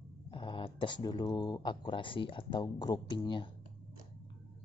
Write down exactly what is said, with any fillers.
uh, tes dulu akurasi atau groupingnya.